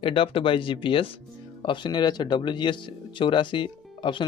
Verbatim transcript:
adopt bye GPS, option A रहे W G S चौरासी, option